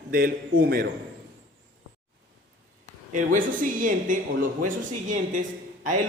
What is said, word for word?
del húmero. El hueso siguiente o los huesos siguientes a el